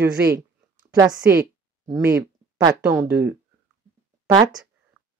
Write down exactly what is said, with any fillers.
je vais placer mes bâtons de pâte